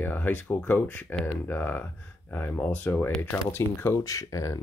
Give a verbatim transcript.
a high school coach, and uh, I'm also a travel team coach, and